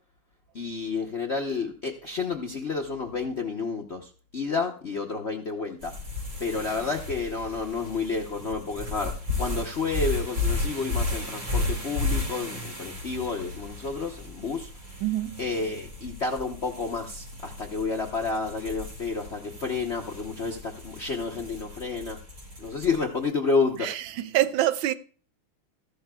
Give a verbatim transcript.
Y en general, eh, yendo en bicicleta son unos veinte minutos, ida y otros veinte vueltas. Pero la verdad es que no, no, no es muy lejos, no me puedo quejar. Cuando llueve o cosas así, voy más en transporte público, en colectivo, le decimos nosotros, en bus. Uh-huh. eh, y tarda un poco más hasta que voy a la parada, hasta que lo espero, hasta que frena, porque muchas veces está lleno de gente y no frena. No sé si respondí tu pregunta. No, sí.